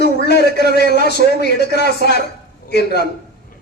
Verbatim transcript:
உள்ள இருக்கிறதையெல்லாம் சோமு எடுக்கிறா சார் என்றான்.